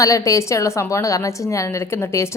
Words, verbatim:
നല്ല ടേസ്റ്റുള്ള സംഭവമാണ്. കാരണം വെച്ച് കഴിഞ്ഞാൽ ഞാൻ ഇടയ്ക്കൊന്ന് ടേസ്റ്റ്